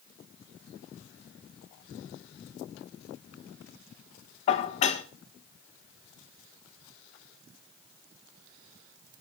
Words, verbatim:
(no speech)